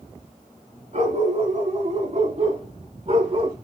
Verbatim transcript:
(no speech)